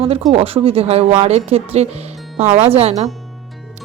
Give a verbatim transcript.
আমাদের খুব অসুবিধে হয়, ওয়ারের ক্ষেত্রে পাওয়া যায় না।